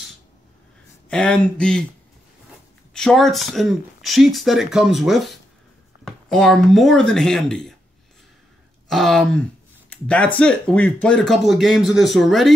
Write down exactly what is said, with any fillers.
And the charts and sheets that it comes with are more than handy. Um, that's it. We've played a couple of games of this already.